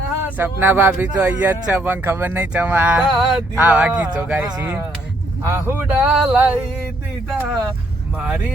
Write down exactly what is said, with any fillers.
સપના ભાભી તો અહીંયા જ છે પણ ખબર નહીં ચમા આ વાગી તો ગાય છે આહુડા લાઈ દીધા મારી